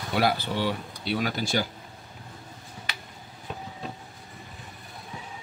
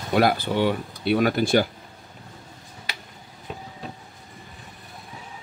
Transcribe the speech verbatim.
Wala. So, iwan natin siya.